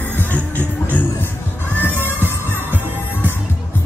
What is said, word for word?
(no speech)